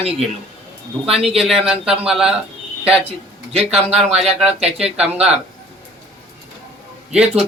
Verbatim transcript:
गेलो. दुकानी गेल्यानंतर मला त्याचे जे कामगार माझ्याकडे त्याचे कामगार येत होते